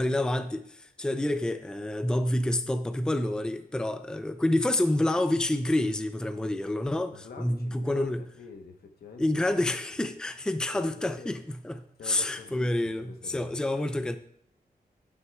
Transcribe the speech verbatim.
in avanti. C'è da dire che eh, Dobby che stoppa più palloni, però eh, quindi forse un Vlahovic in crisi, potremmo dirlo, no? Un- Vlahovic in grande quando- crisi, in effettivamente, grande crisi, in caduta libera. si era fatto un po' Poverino, siamo, male. siamo molto cattivi.